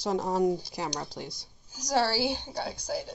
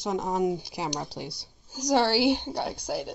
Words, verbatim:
One on camera, please. Sorry, I got excited.